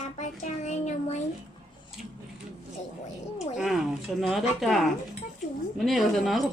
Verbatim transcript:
Dapat ang naman.อ้าวเสนอได้จ้ะวันนี้เราเสนอ